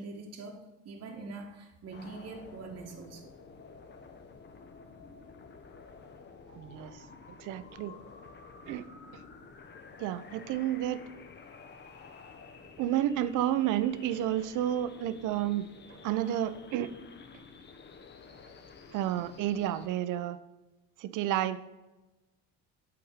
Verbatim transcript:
richer even in a material poorness also. Yes, exactly. Yeah, I think that women empowerment is also like um, another uh, area where uh, city life